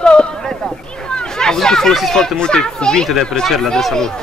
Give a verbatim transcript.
Am văzut că folosiți foarte multe cuvinte de apreciere la adresa lor.